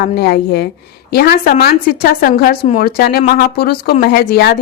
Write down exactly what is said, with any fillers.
सामने आई है। यहाँ समान शिक्षा संघर्ष मोर्चा ने महापुरुष को महज याद